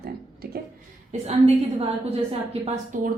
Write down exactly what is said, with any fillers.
हैं, ठीक है। इस अंधे की दीवार को जैसे आपके पास तोड़